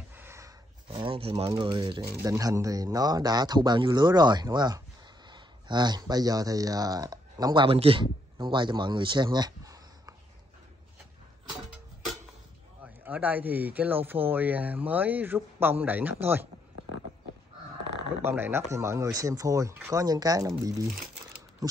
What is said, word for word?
Đấy, thì mọi người định hình thì nó đã thu bao nhiêu lứa rồi đúng không? À, bây giờ thì à, nắm qua bên kia, nắm qua cho mọi người xem nha. Ở đây thì cái lô phôi mới rút bông đậy nắp thôi. Rút bông đậy nắp thì mọi người xem phôi, có những cái nó bị bị